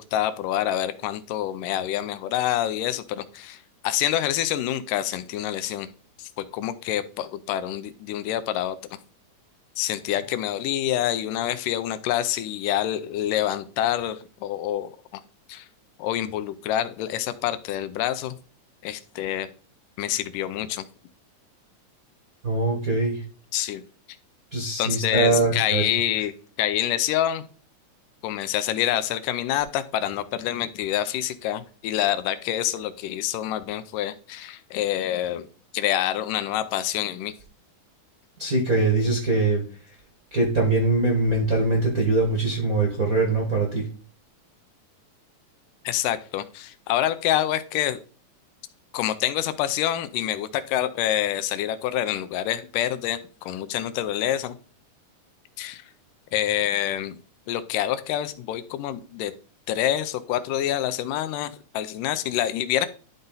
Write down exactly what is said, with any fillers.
gustaba probar a ver cuánto me había mejorado y eso, pero haciendo ejercicio nunca sentí una lesión. Fue como que pa- para un, di- de un día para otro. Sentía que me dolía y una vez fui a una clase y ya al levantar o, o, o involucrar esa parte del brazo, este, me sirvió mucho. Ok, Sí. pues sí Entonces está, está eso. caí, caí en lesión. Comencé a salir a hacer caminatas para no perder mi actividad física y la verdad que eso lo que hizo más bien fue eh, crear una nueva pasión en mí. Sí, que dices que, que también me- mentalmente te ayuda muchísimo el correr, ¿no? Para ti. Exacto. Ahora lo que hago es que como tengo esa pasión y me gusta car- eh, salir a correr en lugares verdes con mucha naturaleza, eh, lo que hago es que a veces voy como de tres o cuatro días a la semana al gimnasio y, la, y viera